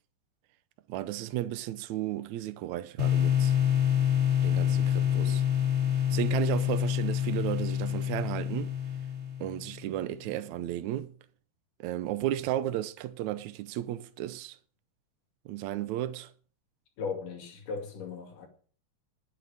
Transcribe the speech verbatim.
Aber das ist mir ein bisschen zu risikoreich, gerade mit den ganzen Kryptos. Deswegen kann ich auch voll verstehen, dass viele Leute sich davon fernhalten und sich lieber ein E T F anlegen. Ähm, obwohl ich glaube, dass Krypto natürlich die Zukunft ist und sein wird. Ich glaube nicht. Ich glaube, es sind immer noch Aktien.